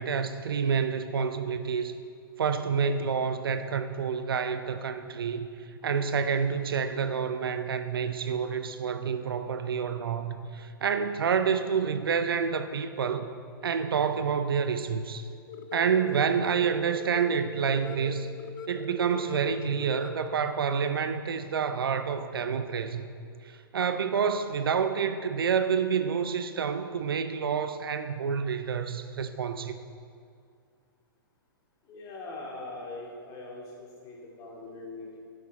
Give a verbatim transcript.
has three main responsibilities. First, to make laws that control, guide the country, and second, to check the government and make sure it's working properly or not. And third is to represent the people and talk about their issues. And when I understand it like this, it becomes very clear the par- parliament is the heart of democracy. Uh, because without it, there will be no system to make laws and hold leaders responsible. Yeah, I, I also feel the parliament meeting